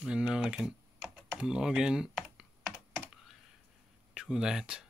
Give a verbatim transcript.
And now I can log in to that